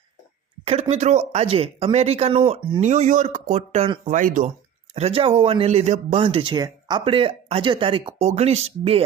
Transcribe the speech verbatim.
ખેડૂત મિત્રો, આજે અમેરિકાનો ન્યૂયોર્ક કોટન વાયદો રજા હોવાને લીધે બંધ છે. આપણે આજે તારીખ ઓગણીસ બે